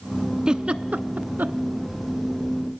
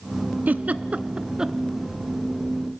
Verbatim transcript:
(no speech)